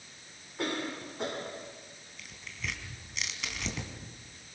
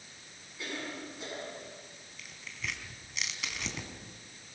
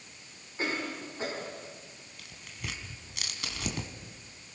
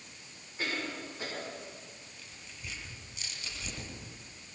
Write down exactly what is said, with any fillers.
(no speech)